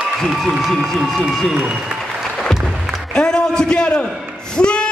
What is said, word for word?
谢谢谢谢谢谢。And all together, free!